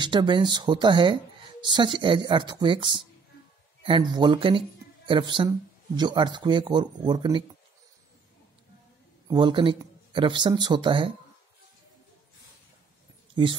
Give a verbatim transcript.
disturbance होता है such as earthquakes and volcanic eruption, जो अर्थक्वेक और वोल्केनिक वोल्केनिक एरप्शंस होता है, इस